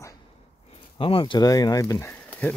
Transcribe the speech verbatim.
I'm up today and I've been hitting